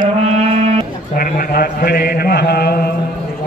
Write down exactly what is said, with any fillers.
स्वर्णसाक्षरे नमः।